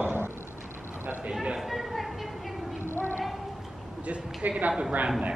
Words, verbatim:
That's it, yeah. Just pick it up and round there.